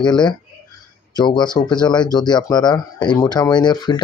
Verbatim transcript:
গেলে চৌগাছা উপজেলায় যদি আপনারা এই মুঠামইনের ফিল্ড